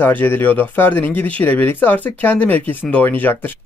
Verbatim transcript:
tercih ediliyordu. Ferdi'nin gidişiyle birlikte artık kendi mevkisinde oynayacaktır.